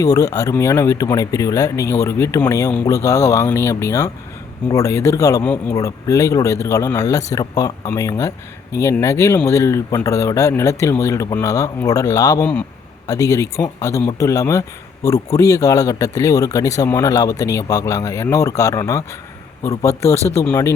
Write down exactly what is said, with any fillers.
ஒரு அருமையான வீட்டுமனை பிரிவில் நீங்கள் ஒரு வீட்டுமனையை உங்களுக்காக வாங்கினீங்க அப்படின்னா உங்களோட எதிர்காலமும் உங்களோட பிள்ளைகளோட எதிர்காலம் நல்ல சிறப்பாக அமையுங்க. நீங்கள் நகையில் முதலீடு பண்ணுறதை விட நிலத்தில் முதலீடு பண்ணால் தான் உங்களோட லாபம் அதிகரிக்கும். அது மட்டும் இல்லாமல் ஒரு குறுகிய காலகட்டத்திலே ஒரு கணிசமான லாபத்தை நீங்கள் பார்க்கலாங்க. என்ன ஒரு காரணம்னா, ஒரு பத்து வருஷத்துக்கு முன்னாடி